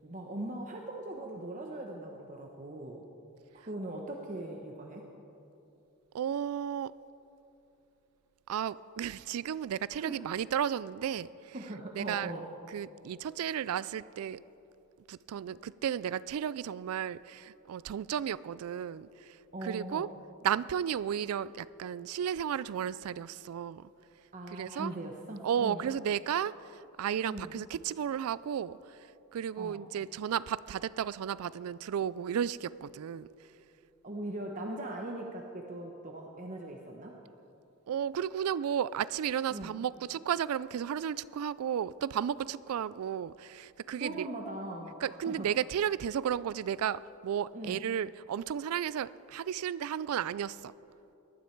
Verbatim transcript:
막 엄마가 활동적으로 놀아줘야 된다고 그러더라고. 그거는 어떻게 육아해? 어, 아, 지금은 내가 체력이 많이 떨어졌는데, 어, 내가 어. 그, 이 첫째를 낳았을 때부터는, 그때는 내가 체력이 정말 어, 정점이었거든. 그리고 어. 남편이 오히려 약간 실내 생활을 좋아하는 스타일이었어. 아, 그래서, 반대였어? 어, 그래서 응. 내가 아이랑 밖에서 응. 캐치볼을 하고, 그리고 어. 이제 전화, 밥 다 됐다고 전화 받으면 들어오고 이런 식이었거든. 오히려 남자 아니니까 그게 또, 또 에너지가 있었나? 어, 그리고 그냥 뭐 아침에 일어나서 밥 응. 먹고 축구하자 그러면 계속 하루 종일 축구하고 또 밥 먹고 축구하고. 그러니까 그게 내, 소름마다. 그러니까 근데 내가 체력이 돼서 그런 거지 내가 뭐 응. 애를 엄청 사랑해서 하기 싫은데 하는 건 아니었어.